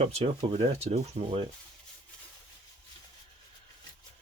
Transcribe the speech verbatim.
chopped it up over there to do something with it.